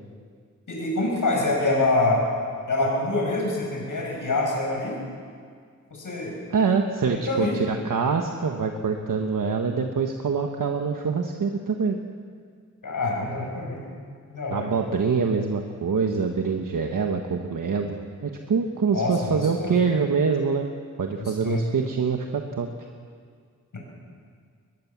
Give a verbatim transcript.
E, e como que faz? É- Ela, ela crua mesmo? Você tempera e assa ela ali? Você, É, você nunca tipo tira a vi. casca, vai cortando ela e depois coloca ela na churrasqueira também. Caramba, nunca vi. Da hora. Abobrinha, mesma coisa, berinjela, cogumelo. É tipo como se fosse Nossa, fazer um gostoso. queijo mesmo, né? Pode fazer no Gostoso. espetinho, fica top.